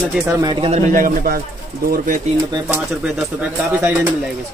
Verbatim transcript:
Sir mat के अंदर मिल जाएगा अपने पास दो रुपए, तीन रुपए, पाँच रुपए, दस रुपए, काफी सारी रेंज मिल जाएगी।